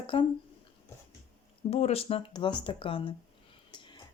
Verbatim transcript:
стакан борошна, два стакани.